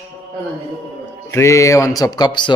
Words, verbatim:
Tray, one of cups.